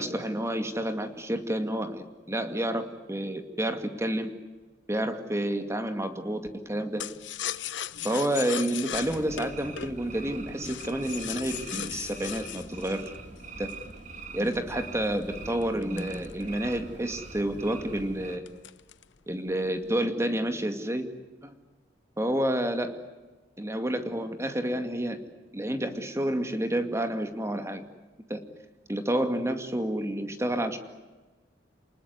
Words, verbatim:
يصلح ان هو يشتغل معاك في الشركه، ان هو لا يعرف، بيعرف يتكلم، بيعرف يتعامل مع الضغوط الكلام ده. فهو اللي بيتعلمه ده ساعات ده ممكن يكون قديم، بحس كمان ان المناهج من السبعينات ما بتتغيرش. ده يا ريتك حتى بتطور ال- المناهج بحيث تواكب ال- ال- الدول التانية ماشية ازاي. فهو لا، اللي هقول لك هو من الاخر يعني، هي اللي هينجح في الشغل مش اللي جاب اعلى مجموعة ولا حاجة، انت اللي طور من نفسه واللي اشتغل على